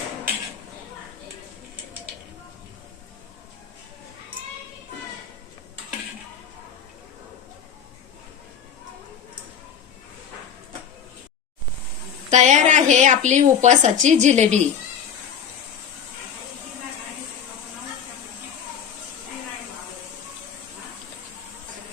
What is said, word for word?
तयार आहे आपली उपवासाची जिलेबी।